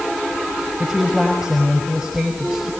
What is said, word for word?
It's relaxing and feels safe. It's